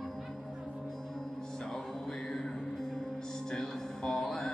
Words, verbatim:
So we're still falling.